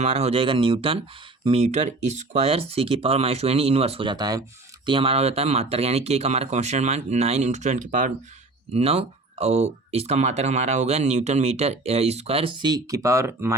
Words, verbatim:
हमारा हो जाएगा न्यूटन मीटर स्क्वायर सी की पावर माइनस टू यानी इन्वर्स हो जाता है। तो ये हमारा हो जाता है मात्रक यानी के का हमारा कॉन्स्टेंट मान नाइन इंटू टेन की पावर नौ और इसका मात्रक हमारा हो गया न्यूटन मीटर स्क्वायर सी की पावर